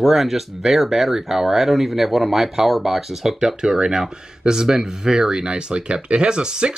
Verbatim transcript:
We're on just bare battery power. I don't even have one of my power boxes hooked up to it right now. This has been very nicely kept. It has a six